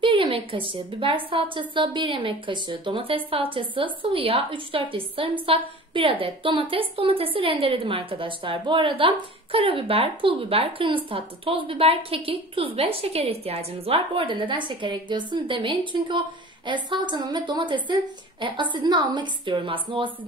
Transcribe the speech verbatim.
bir yemek kaşığı biber salçası, bir yemek kaşığı domates salçası, sıvı yağ, üç dört diş sarımsak, bir adet domates. Domatesi rendeledim arkadaşlar. Bu arada karabiber, pul biber, kırmızı tatlı toz biber, kekik, tuz ve şeker ihtiyacımız var. Bu arada neden şeker ekliyorsun demeyin. Çünkü o e, salçanın ve domatesin e, asidini almak istiyorum aslında. O asid